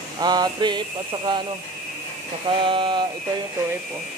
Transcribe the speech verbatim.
Ah, three F at saka ano, saka ito yung two F oh.